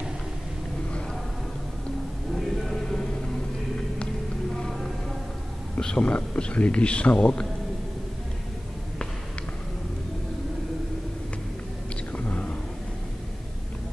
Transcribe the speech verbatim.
Nous sommes à l'église Saint-Roch.